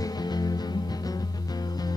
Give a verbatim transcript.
(no speech)